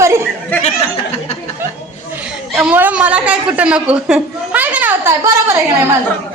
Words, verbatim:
त्यामुळे मला काय कुठं नको. काय का नाही होत आहे, बरोबर आहे का नाही माझं.